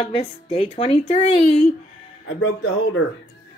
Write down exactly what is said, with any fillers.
Vlogmas day twenty-three. I broke the holder.